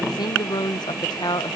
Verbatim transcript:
in the ruins of the Tower of